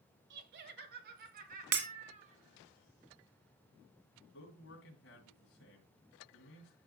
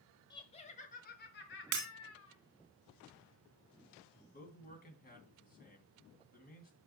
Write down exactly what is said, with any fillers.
Both work in hand with the same. The means